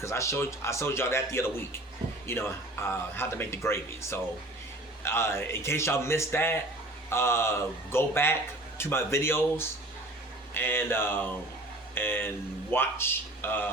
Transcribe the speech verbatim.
because I showed I showed y'all that the other week. You know uh, how to make the gravy. So uh, in case y'all missed that, uh, go back to my videos and uh, and watch. Uh,